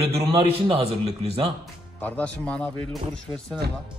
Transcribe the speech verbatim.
Böyle durumlar için de hazırlıklıyız ha. Kardeşim bana bir elli kuruş versene lan.